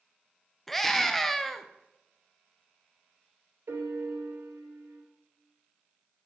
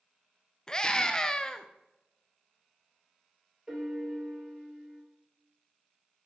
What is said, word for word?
(no speech)